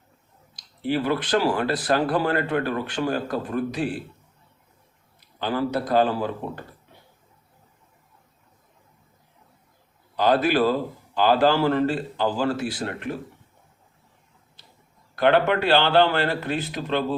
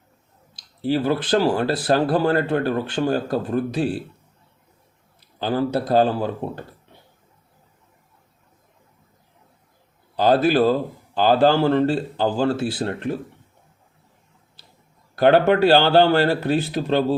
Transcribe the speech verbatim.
ఈ వృక్షము అంటే సంఘం అనేటువంటి వృక్షము యొక్క వృద్ధి అనంతకాలం వరకు ఉంటుంది. ఆదిలో ఆదాము నుండి అవ్వను తీసినట్లు కడపటి ఆదామైన క్రీస్తు ప్రభు